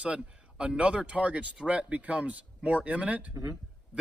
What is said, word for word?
sudden another target's threat becomes more imminent, mm-hmm.